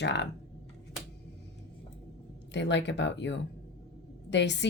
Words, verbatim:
job they like about you. They see